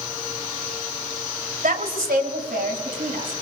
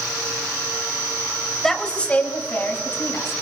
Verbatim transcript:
That was the state of affairs between us.